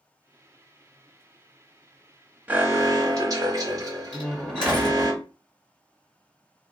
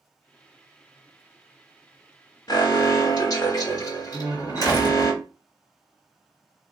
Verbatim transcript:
Enemy detected.